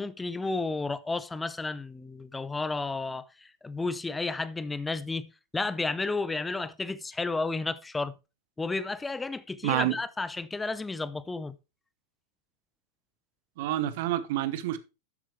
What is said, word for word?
ممكن يجيبوا رقاصة مثلًا، جوهرة، بوسي، أي حد من الناس دي، لأ بيعملوا بيعملوا activities حلوة أوي هناك في شرم، وبيبقى في أجانب كتيرة مع إن بقى، فعشان كده لازم يضبّطوهم. آه، أنا فاهمك وما عنديش مش